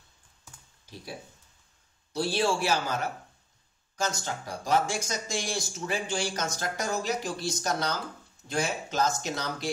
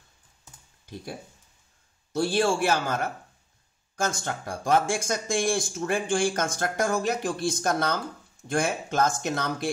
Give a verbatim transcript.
ठीक है, तो ये हो गया हमारा कंस्ट्रक्टर। तो आप देख सकते हैं ये स्टूडेंट जो है ये कंस्ट्रक्टर हो गया, क्योंकि इसका नाम जो है क्लास के नाम के